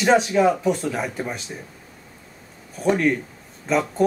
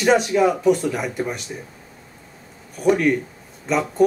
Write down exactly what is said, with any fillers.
チラシがポストに入ってまして、ここに学校